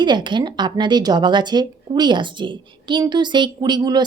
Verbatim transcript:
দেখেন আপনাদের জবা গাছে কুড়ি আসছে, কিন্তু সেই কুড়িগুলো